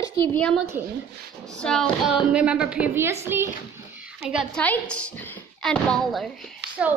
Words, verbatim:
T V on my team. So um, remember previously I got tights and baller. So